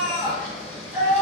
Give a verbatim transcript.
(no speech)